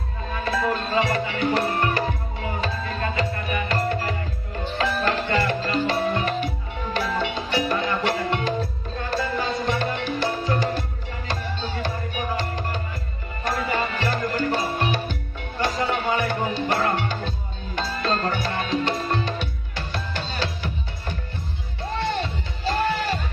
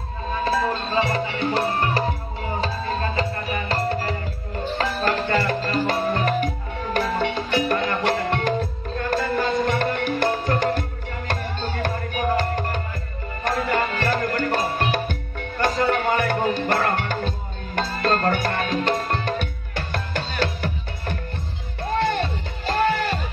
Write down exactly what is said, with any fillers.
Assalamualaikum warahmatullahi wabarakatuh.